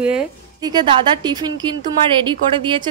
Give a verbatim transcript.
দিকে দাদা টিফিন কিন্তু মা রেডি করে দিয়েছে।